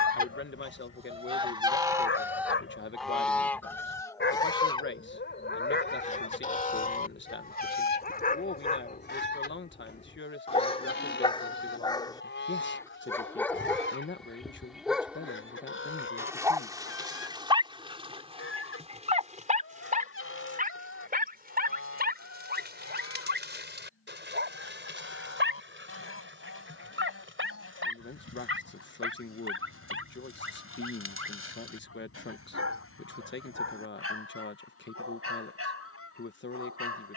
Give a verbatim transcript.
I would render myself again worthy of the reputation which I have acquired in these parts. The question of race, and not that of conceit, will one understand, for since war we know was for a long time the surest and most rapid vehicle of civilization. Yes, said Jacinta, and in that way we shall reach Belen without danger or fatigue. Immense rafts of floating wood, of joists, beams, and slightly squared trunks, which were taken to Para in charge of capable pilots, who were thoroughly acquainted with